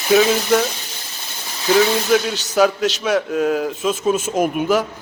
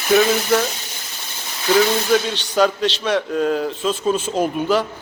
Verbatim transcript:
Freninizde, freninizde bir sertleşme e, söz konusu olduğunda